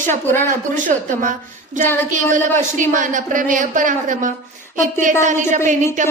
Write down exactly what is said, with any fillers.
पुराण पुरुषोत्तमा जानकी वल्लभ श्रीमान प्रमेय पराक्रम इत्येतानि जपे नित्यं